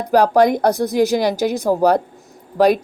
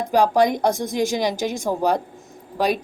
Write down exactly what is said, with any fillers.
व्यापारी असोसिएशन यांच्याशी संवाद, बैठक